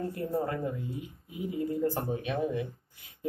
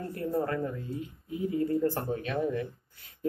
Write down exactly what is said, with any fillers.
എന്ന് പറയുന്നത് ഈ ഈ രീതിയിൽ സംഭവിക്കുക. അതായത്